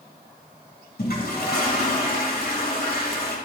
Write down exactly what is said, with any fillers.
(no speech)